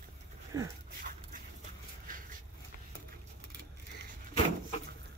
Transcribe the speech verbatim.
(no speech)